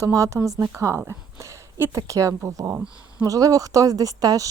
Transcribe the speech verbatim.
автоматом зникали. І таке було. Можливо, хтось десь теж